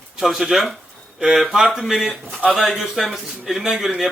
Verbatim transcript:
çalışacağım. Ee, partim beni aday göstermesi için elimden geleni yapacağım.